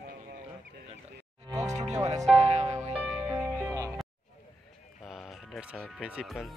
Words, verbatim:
That's our principal.